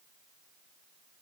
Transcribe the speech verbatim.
(no speech)